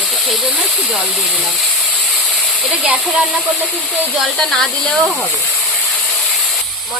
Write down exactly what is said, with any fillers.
সেই জন্য একটু জল দিয়ে দিলাম। এটা গ্যাসে রান্না করলে কিন্তু এই জলটা না দিলেও হবে।